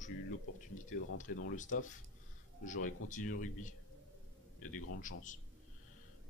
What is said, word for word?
j'ai eu l'opportunité de rentrer dans le staff, j'aurais continué le rugby. Il y a des grandes chances.